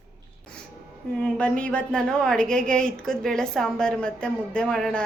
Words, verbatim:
ಬನ್ನಿ ಇವತ್ತು ನಾನು ಅಡುಗೆಗೆ ಇದ್ಕದ ಬೇಳೆ ಸಾಂಬಾರು ಮತ್ತು ಮುದ್ದೆ ಮಾಡೋಣ